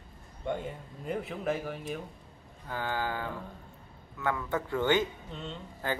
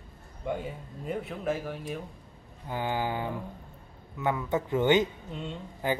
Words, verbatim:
Bởi vậy nếu xuống đây coi nhiêu? À, năm tấc rưỡi. Ừ. À,